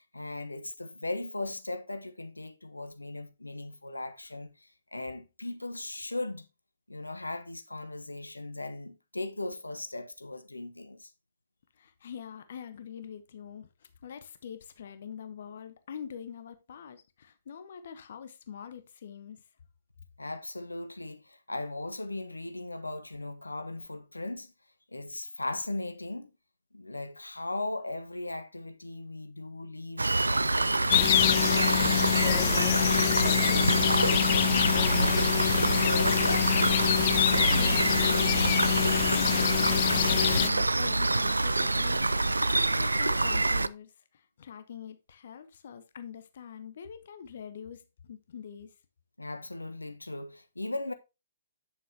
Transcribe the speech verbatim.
And it's the very first step that you can take towards meaning, meaningful action. And people should, you know, have these conversations and take those first steps towards doing things. Yeah, I agreed with you. Let's keep spreading the word and doing our part, no matter how small it seems. Absolutely. I've also been reading about, you know, carbon footprints. It's fascinating, like how every activity we do leaves a footprint. So when we take photos, videos, and post them, Electricity efficient contributes. Tracking it helps us understand where we can reduce this. absolutely true. Even when